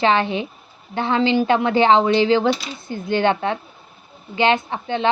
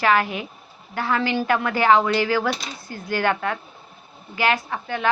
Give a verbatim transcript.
आहे. दहा मिनिटांमध्ये आवळे व्यवस्थित शिजले जातात. गॅस आपल्याला